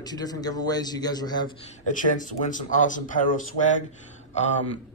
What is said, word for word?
Two different giveaways. You guys will have a chance to win some awesome Pyro swag. Um,